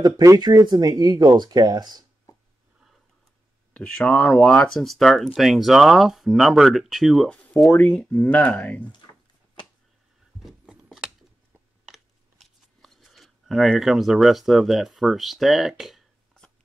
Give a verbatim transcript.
The Patriots and the Eagles, Cass. Deshaun Watson starting things off, numbered to forty-nine. All right, here comes the rest of that first stack.